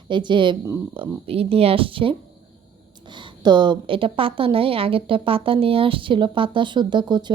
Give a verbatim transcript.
এই যে ই নিয়ে আসছে, তো এটা পাতা নাই, আগেরটা পাতা নিয়ে আসছিল, পাতা শুদ্ধ কচু